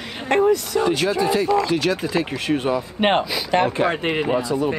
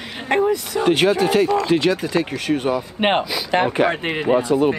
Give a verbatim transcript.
I was so Did you have to take Did you have to take your shoes off? No, that okay. part they didn't. Well, it's a little